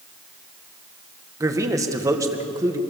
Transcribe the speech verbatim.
Gervinus devotes the concluding